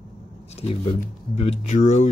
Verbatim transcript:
Steve Bedrosian.